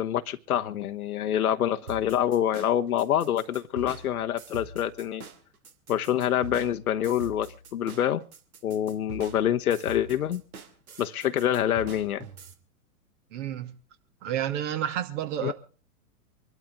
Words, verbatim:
الماتش بتاعهم، يعني هيلعبوا هيلعبوا هيلعبوا مع بعض، وبعد كده كل واحد فيهم هيلاعب ثلاث فرق تانيين. برشلونة هيلاعب باين اسبانيول واتلتيكو بلباو وفالنسيا تقريبا، بس مش فاكر ريال هيلاعب مين يعني. امم يعني انا حاسس برضه